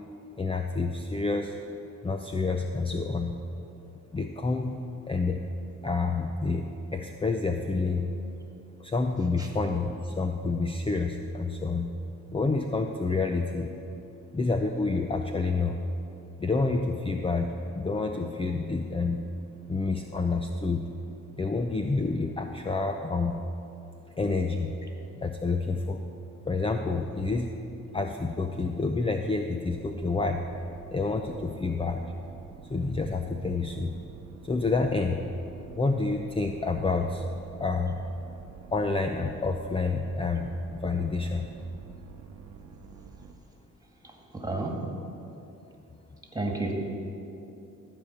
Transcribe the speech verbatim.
inactive, serious, not serious, and so on. They come and um, they express their feeling. Some could be funny, some could be serious, and so on. But when it comes to reality, these are people you actually know. They don't want you to feel bad, they don't want to feel the, um, misunderstood. They won't give you the actual um, energy that you're looking for. For example, is this outfit okay? They'll be like, yes, it is okay. Why? They don't want you to feel bad, so they just have to tell you so. So to that end, what do you think about uh, online and offline um, validation? Well, thank you.